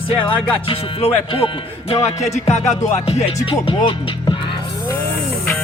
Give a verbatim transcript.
Cê é largatiço, flow é pouco. Não, aqui é de cagador, aqui é de comodo.